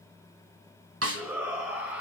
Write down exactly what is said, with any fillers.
(no speech)